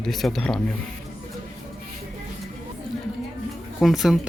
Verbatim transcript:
п'ятдесят грамів. Концентрат.